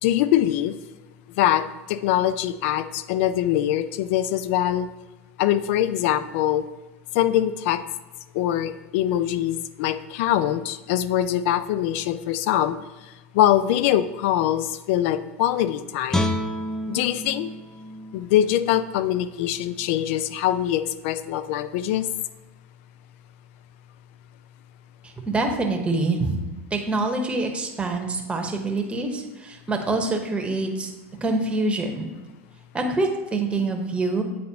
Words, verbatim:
Do you believe that technology adds another layer to this as well? I mean, for example, sending texts or emojis might count as words of affirmation for some, while video calls feel like quality time. Do you think digital communication changes how we express love languages? Definitely. Technology expands possibilities, but also creates confusion. A quick thinking of you